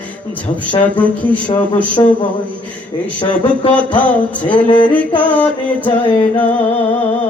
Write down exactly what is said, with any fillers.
ঝাপসা দেখি সব সময়, এইসব কথা ছেলের কানে যায় না।